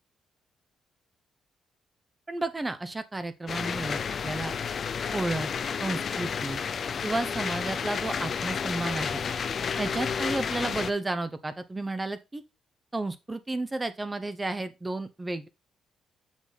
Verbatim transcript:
पण बघा ना, अशा कार्यक्रमांमुळे आपल्याला ओळख, संस्कृती किंवा समाजातला जो आत्मसन्मान आहे, त्याच्यात काही आपल्याला बदल जाणवतो का? आता तुम्ही म्हणालात, की संस्कृतींचं त्याच्यामध्ये जे आहेत दोन वेग